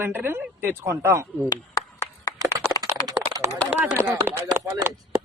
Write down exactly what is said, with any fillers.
వెంటనే తెచ్చుకుంటాం.